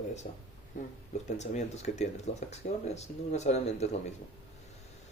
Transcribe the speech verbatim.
cabeza. Mm. Los pensamientos que tienes, las acciones no necesariamente es lo mismo.